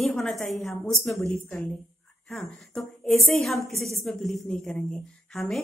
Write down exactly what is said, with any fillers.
नहीं होना चाहिए हम उसमें बिलीव कर ले। हाँ, तो ऐसे ही हम किसी चीज में बिलीव नहीं करेंगे। हमें